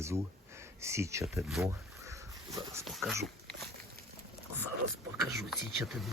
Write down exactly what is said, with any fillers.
Січате дно. Зараз покажу. Зараз покажу січате дно.